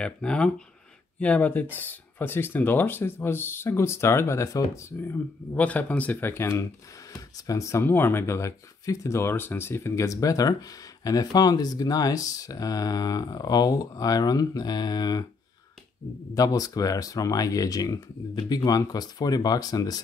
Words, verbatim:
app now. Yeah, but it's for sixteen dollars. It was a good start, but I thought, what happens if I can spend some more, maybe like fifty dollars, and see if it gets better. And I found this nice uh, all iron uh, double squares from iGaging. The big one cost forty bucks, and the